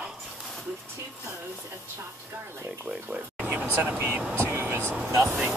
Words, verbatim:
with two cloves of chopped garlic. Wait, wait, wait. Human centipede two is nothing